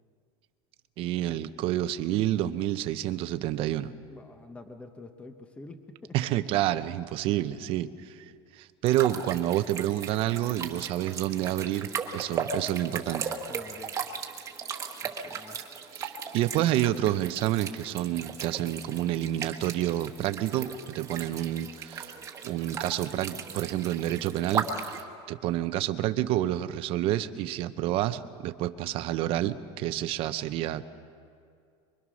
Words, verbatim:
Y el Código Civil dos mil seiscientos setenta y uno. Bueno, anda a aprendértelo, esto es imposible. Claro, es imposible, sí. Pero cuando a vos te preguntan algo y vos sabés dónde abrir, eso, eso es lo importante. Y después hay otros exámenes que son, te hacen como un eliminatorio práctico, que te ponen un, un caso práctico, por ejemplo en derecho penal, te ponen un caso práctico, vos lo resolvés y si aprobás, después pasás al oral, que ese ya sería